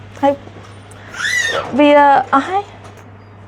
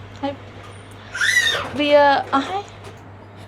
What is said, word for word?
Vì... ai?